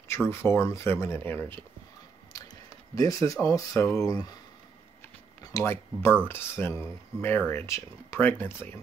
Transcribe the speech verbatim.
true form feminine energy. This is also like births and marriage and pregnancy and